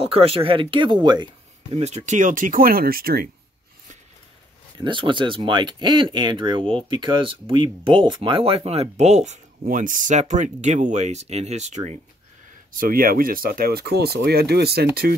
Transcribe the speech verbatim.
Ball Crusher had a giveaway in Mister T L T Coin Hunter stream. And this one says Mike and Andrea Wolf because we both, my wife and I both, won separate giveaways in his stream. So yeah, we just thought that was cool. So all you gotta do is send two